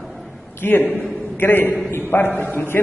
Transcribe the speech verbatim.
quien cree y parte ingenuamente